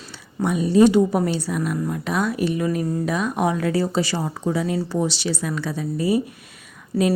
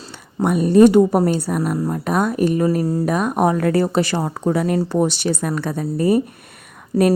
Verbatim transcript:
మళ్ళీ ధూపం వేసాను అనమాట ఇల్లు నిండా. ఆల్రెడీ ఒక షార్ట్ కూడా నేను పోస్ట్ చేశాను కదండి. నేను